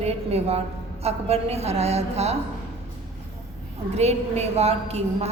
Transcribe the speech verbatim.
Great Mewar Akbar ने हराया था। Great Mewar king